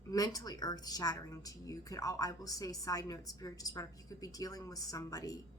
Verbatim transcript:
mentally earth-shattering to you. Could all I will say, side note, Spirit just brought up, you could be dealing with somebody